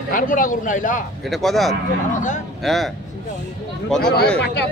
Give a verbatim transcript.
আর মোড়া গরু নাইলা এটা কথা হ্যাঁ কত